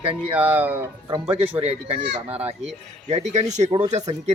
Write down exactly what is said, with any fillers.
ठिकाणी त्र्यंबकेश्वर या ठिकाणी जाणार आहे. या ठिकाणी शेकडोच्या संख्येने